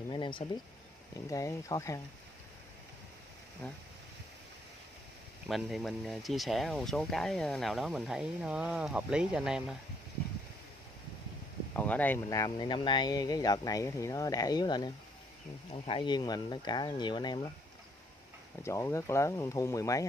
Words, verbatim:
Mấy anh em sẽ biết những cái khó khăn đó. Mình thì mình chia sẻ một số cái nào đó mình thấy nó hợp lý cho anh em thôi. Còn ở đây mình làm thì năm nay cái đợt này thì nó đẻ yếu lên em, không phải riêng mình, tất cả nhiều anh em lắm, ở chỗ rất lớn luôn, thu mười mấy